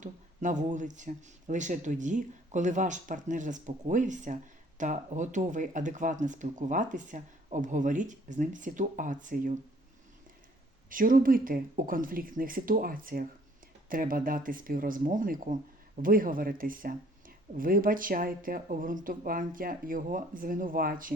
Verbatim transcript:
на вулицю лише тоді, коли ваш партнер заспокоївся та готовий адекватно спілкуватися, обговоріть з ним ситуацію. Що робити у конфліктних ситуаціях? Треба дати співрозмовнику виговоритися. Вибачайте обґрунтування його звинувачень.